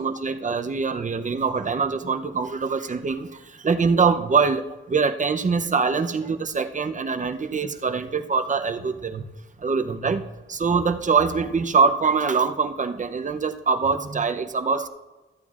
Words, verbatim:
much. Like as we are nearing of a time, I just want to conclude about something. Like in the world where attention is silenced into the second and an entity is corrected for the algorithm, algorithm, right? So the choice between short form and a long form content isn't just about style; it's about